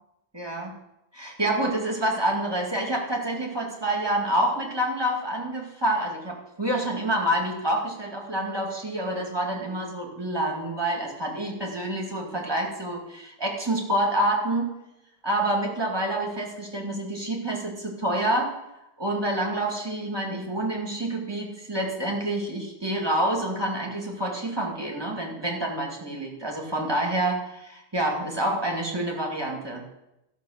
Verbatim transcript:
Ja. Ja gut, das ist was anderes. Ja, ich habe tatsächlich vor zwei Jahren auch mit Langlauf angefangen. Also, ich habe früher schon immer mal mich draufgestellt auf Langlaufski, aber das war dann immer so langweil also, fand ich persönlich so im Vergleich zu Action-Sportarten. Aber mittlerweile habe ich festgestellt, mir sind die Skipässe zu teuer. Und bei Langlaufski ich meine, ich wohne im Skigebiet, letztendlich ich gehe raus und kann eigentlich sofort Skifahren gehen, ne, wenn wenn dann mal Schnee liegt. Also, von daher, ja, ist auch eine schöne Variante.